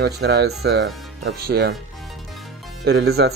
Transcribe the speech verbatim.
Мне очень нравится вообще реализация